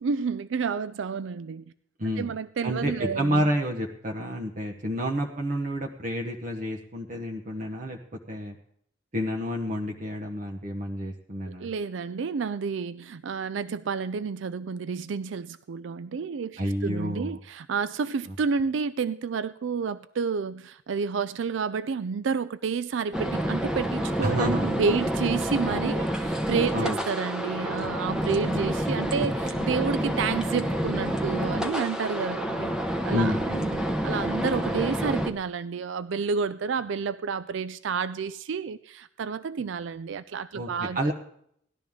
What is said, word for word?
ఇక కావచ్చు. అవునండి. అంటే హ్మ్. మనకు అంటే తెలవదు ఎట్లా గదండీ! మారాయో జెప్తారా? అంటే చిన్నగున్నప్పటి నుండి గూడా ప్రేయర్ ఇట్లా జేసుకుంటే తింటుండేనా? లేకపోతే తినను అని మొండికేయడం లాంటియేమన్నా జేస్తుండేనా? లేదండి. నాది ఆహ్, నాది చెప్పాలంటే నేను చదువుకుంది రెసిడెన్షియల్ స్కూల్‌లో అండి. ఫిఫ్త్ అయ్యో! నుండి. ఆహ్, సో, ఆ! ఫిఫ్త్ నుండి టెన్త్ వరకు అప్ టు అది హాస్టల్ గాబట్టి అందరూ ఒకటేసారి పెట్టి అంటే పెట్టించుకుంటారు. వెయిట్ చేసి మరి ప్రేయర్ చేస్తారండి. ఆ! ఆ ప్రేయర్ జేసి అంటే దేవుడికి థాంక్స్ జెప్పుకున్నట్టు అని అంటారు గదండీ! అలా హ్మ్. అలా అందరూ ఒకటేసారి తినాలండి. ఆ బెల్ గొడతారు. ఆ బెల్ అప్పుడు ఆ ప్రేయర్ స్టార్ట్ జేసి తర్వాత తినాలండి. అట్లా అట్లా ఓకే. బాగా అలా